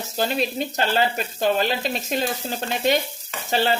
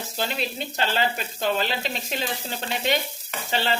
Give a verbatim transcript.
వేసుకొని వీటిని చల్లారి పెట్టుకోవాలి. అంటే మిక్సీలో వేసుకున్నప్పుడైతే చల్లారి